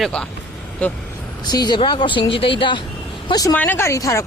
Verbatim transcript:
ကွာတို့စီဇဘရာကော့စင်ကြီးတိတ်တာဟိုစမိုင်းနဲ့ဂါရီထား